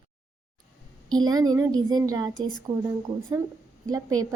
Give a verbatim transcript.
ఇలా నేను design draw చేసుకోవడం కోసం ఇలా పేపర్